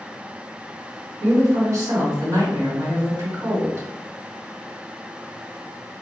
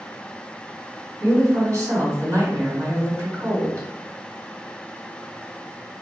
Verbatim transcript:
You live on yourself the nightmare of my electric cold.